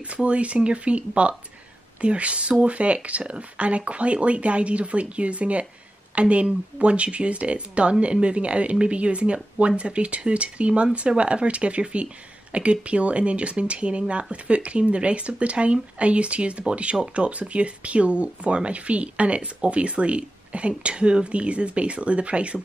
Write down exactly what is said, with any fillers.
exfoliating your feet, but they are so effective, and I quite like the idea of like using it and then once you've used it it's done, and moving it out and maybe using it once every two to three months or whatever to give your feet a good peel, and then just maintaining that with foot cream the rest of the time. I used to use the Body Shop Drops of Youth peel for my feet, and it's obviously, I think two of these is basically the price of